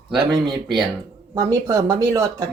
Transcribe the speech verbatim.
แล้วไม่มีเปลี่ยนบ่มีเพิ่มบ่มีลดก็